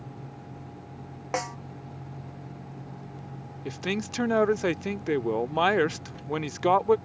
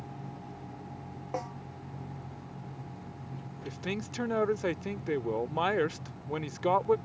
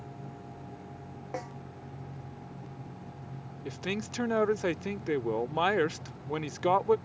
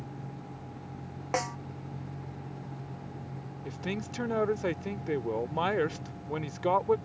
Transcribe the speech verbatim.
If things turn out as I think they will, Myers, when he's got what